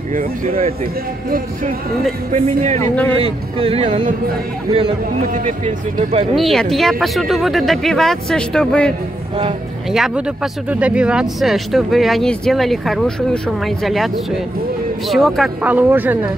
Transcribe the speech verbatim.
вчера вот поменяли, но... Лена, ну, Лена, мы тебе пенсию добавим. Нет, я посуду буду добиваться, чтобы... А? Я буду посуду добиваться, чтобы они сделали хорошую шумоизоляцию. Все как положено.